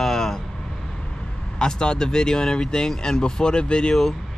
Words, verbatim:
Uh, I start the video and everything, and before the video